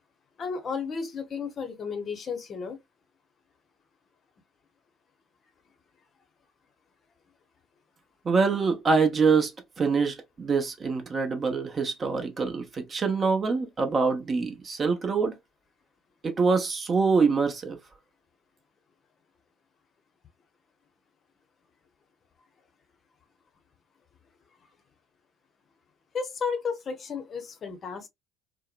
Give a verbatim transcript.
I'm always looking for recommendations, you know. Well, I just finished this incredible historical fiction novel about the Silk Road. It was so immersive. Historical fiction is fantastic.